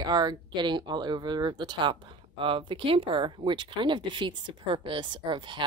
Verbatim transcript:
are getting all over the top of the camper, which kind of defeats the purpose of having